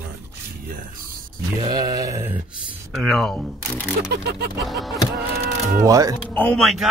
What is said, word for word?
Punch, yes. Yes. No. What? Oh my God.